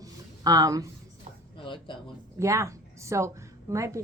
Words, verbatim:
Um, I like that one. Yeah, so might be